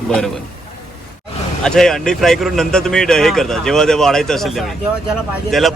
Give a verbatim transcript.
बरोबर. अच्छा, हे अंडी फ्राय करून नंतर तुम्ही हे करता जेव्हा ते वाढायचं असेल त्यावेळी, त्याला